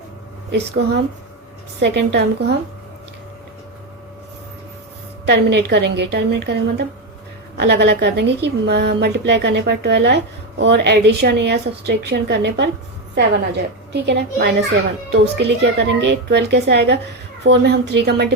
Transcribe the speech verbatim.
इसको हम second term को हम टर्मिनेट करेंगे। टर्मिनेट करेंगे मतलब अलग अलग कर देंगे कि मल्टीप्लाई करने पर ट्वेल्व आए और एडिशन या सब्सट्रैक्शन करने पर सेवन आ जाए, ठीक है ना, माइनस सेवन। तो उसके लिए क्या करेंगे, ट्वेल्व कैसे आएगा, फोर में हम थ्री का मल्टी